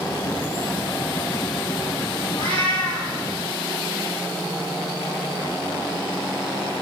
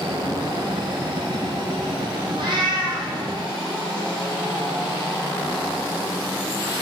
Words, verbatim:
(no speech)